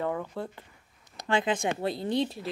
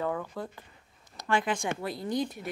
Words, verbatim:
real quick. Like I said, what you need to do